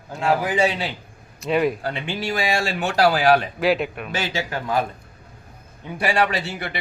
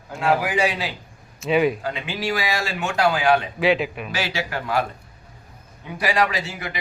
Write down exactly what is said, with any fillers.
અને આ વૈડાય નહીં એવી અને મિની માં હાલે મોટા માં હાલે બે ટ્રેક્ટર બે ટ્રેક્ટર માં હાલે એમ થઈને આપણે જીંકો